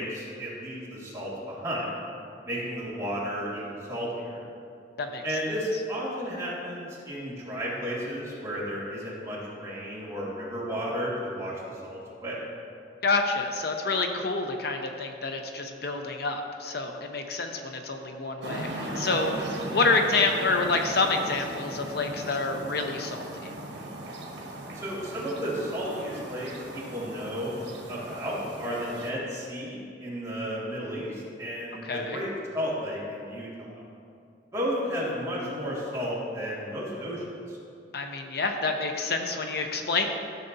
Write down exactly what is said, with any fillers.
it leaves the salt behind, making the water even saltier. That makes And this sense. often happens in dry places where there isn't much rain or river water to wash the salts away. Gotcha. So it's really cool to kind of think that it's just building up. So it makes sense when it's only one way. So what are exam or like some examples of lakes that are really salty? So some of the saltiest lakes people know about are the Dead Sea in the Middle East and the Okay. Great Salt Lake in Utah. Both have much more salt than most oceans. I mean, yeah, that makes sense when you explain it.